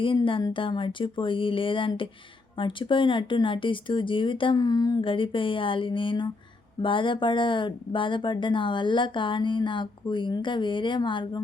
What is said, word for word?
జరిగిందంతా మర్చిపోయి లేదంటే మర్చిపోయినట్టు నటిస్తూ జీవితం గడిపేయాలి. నేను బాధపడ బాధపడ్డ నా వల్ల కానీ నాకు ఇంకా వేరే మార్గం